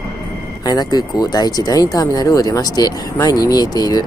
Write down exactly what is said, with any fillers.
羽田空港第一第二ターミナルを出まして、前に見えている